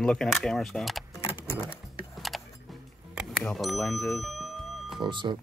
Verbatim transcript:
I'm looking at camera stuff. Look at all the lenses. Close up.